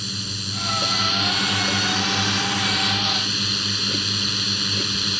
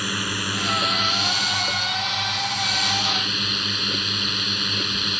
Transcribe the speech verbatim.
(no speech)